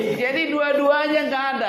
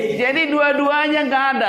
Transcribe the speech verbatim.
Jadi dua-duanya nggak ada.